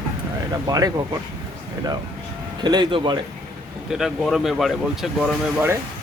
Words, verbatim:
এটা বাড়ে কখন, এটা খেলেই তো বাড়ে, কিন্তু এটা গরমে বাড়ে, বলছে গরমে বাড়ে।